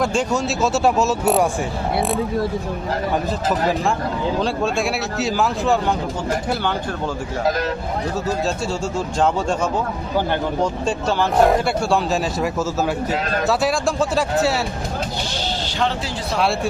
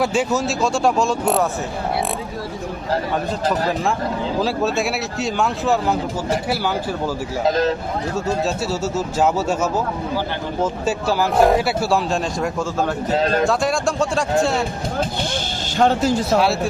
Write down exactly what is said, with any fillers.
দেখুন যে কতটা বলদ গরু আছে, আর বিশেষ ঠকবেন না। অনেক বলে থাকেন কি মাংস আর মাংস, প্রত্যেক খেলে মাংসের বলদ দেখলাম। যত দূর যাচ্ছি, যত দূর যাবো দেখাবো প্রত্যেকটা মাংস। এটা একটু দাম জানি আসে ভাই, কত দাম রাখছে চাচা? এটার দাম কত রাখছেন? সাড়ে তিনশো সাড়ে তিন